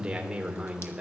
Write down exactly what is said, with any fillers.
Someday I may remind you